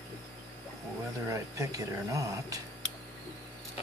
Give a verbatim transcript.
whether I pick it or not.